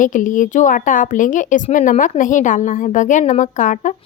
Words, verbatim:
के लिए जो आटा आप लेंगे इसमें नमक नहीं डालना है, बगैर नमक का आटा